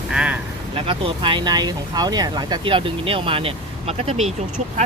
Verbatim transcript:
อ่าแล้วก็ตัวภายในของเขาเนี่ยหลังจากที่เราดึงอินเนอร์ออกมาเนี่ยมันก็จะมีชุบ